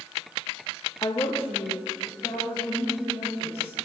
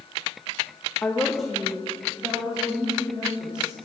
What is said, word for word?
I wrote to you, but I was beneath the surface.